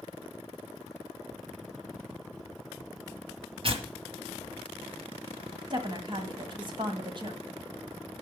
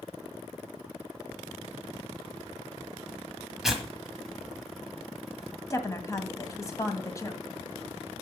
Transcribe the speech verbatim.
Stepan Arkadyevitch was fond of a joke.